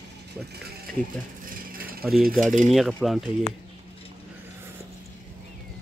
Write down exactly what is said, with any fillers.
But ठीक है। और ये गार्डेनिया का प्लांट है ये।